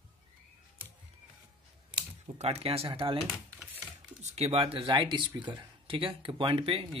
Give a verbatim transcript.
तो काट के यहाँ से हटा लें। उसके बाद राइट स्पीकर, ठीक है, के पॉइंट पे